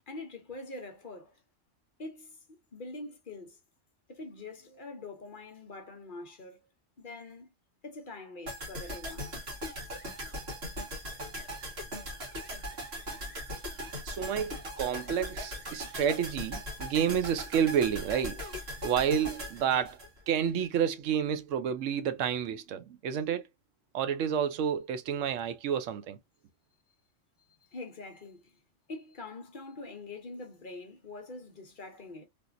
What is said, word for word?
and it requires your effort. It's building skills. If it's just a dopamine button masher, then it's a time waste for everyone. So my complex strategy game is a skill building, right? While that Candy Crush game is probably the time waster, isn't it? Or it is also testing my I Q or something. Exactly. It comes down to engaging the brain versus distracting it.